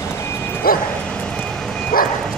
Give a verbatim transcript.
(no speech)